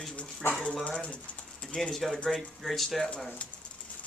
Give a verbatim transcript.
with free throw line, and again, he's got a great, great stat line.